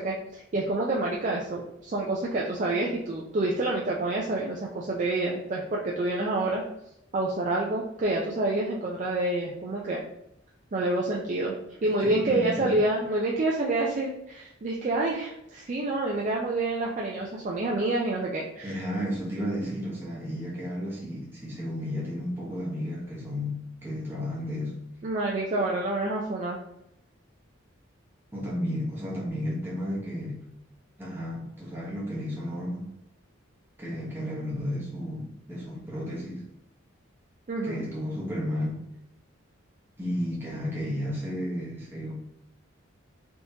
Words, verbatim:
Y es como que, marica, eso son cosas que ya tú sabías y tú tuviste la amistad con ella sabiendo esas cosas de ella. Entonces, ¿por qué tú vienes ahora a usar algo que ya tú sabías en contra de ella? Es como que no le veo sentido. Y muy bien que ella salía, muy bien que ella salía a decir, dice que, ay, sí, no, a mí me quedan muy bien las cariñosas, son mis amigas y no sé qué. Ajá, eso te iba a decir, o sea, ella que habla si, si según ella tiene un poco de amigas que son, que trabajan de eso. Marica, ahora la van a funar. O también, o sea, también el tema de que, ajá, tú sabes lo que le hizo Norma, que, que le habló de su, de sus prótesis, que Ujú. estuvo súper mal, y que, ajá, que ella se, se